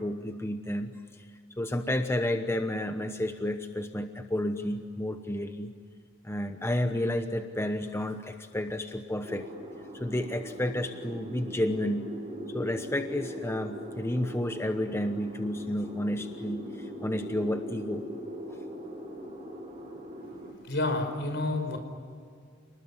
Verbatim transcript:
to repeat them. So sometimes I write them a message to express my apology more clearly. And I have realized that parents don't expect us to perfect, so they expect us to be genuine. So respect is uh, reinforced every time we choose, you know, honesty, honesty over ego. Yeah, you know,